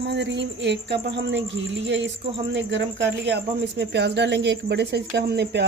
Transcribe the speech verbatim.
हमारे एक कप हमने घी लिया, इसको हमने गर्म कर लिया। अब हम इसमें प्याज डालेंगे। एक बड़े साइज का हमने प्याज